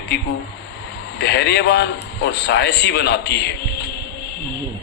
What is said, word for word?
व्यक्ति को धैर्यवान और साहसी बनाती है।